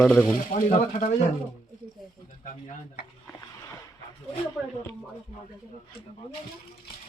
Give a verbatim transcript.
দেখুন